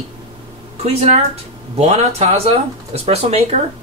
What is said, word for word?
Cuisinart Buona Taza espresso maker.